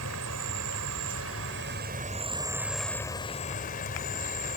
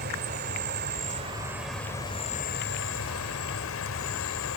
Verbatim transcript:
(no speech)